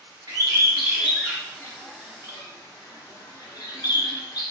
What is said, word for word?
(no speech)